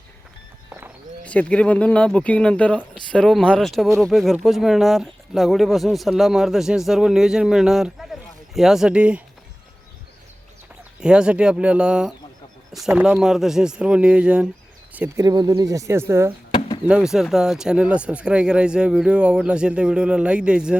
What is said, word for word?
शेतकरी बंधूंना बुकिंगनंतर सर्व महाराष्ट्रभर रोपे घरपोच मिळणार, लागवडीपासून सल्ला मार्गदर्शन सर्व नियोजन मिळणार। यासाठी ह्यासाठी आपल्याला सल्ला मार्गदर्शन सर्व नियोजन शेतकरी बंधूंनी जास्तीत जास्त न विसरता चॅनलला सबस्क्राईब करायचं। व्हिडिओ आवडला असेल तर व्हिडिओला लाईक द्यायचं।